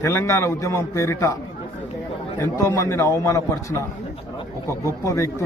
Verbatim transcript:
తెలంగాణ ఉద్యమం పేరిట ఎంతో మందిని అవమానపరిచిన ఒక గొప్ప వ్యక్తి